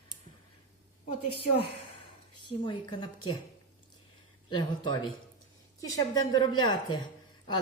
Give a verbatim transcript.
От і все. Всі мої канапки вже готові. Ті ще будемо доробляти.